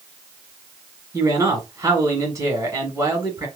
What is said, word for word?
He ran off, howling in terror and wildly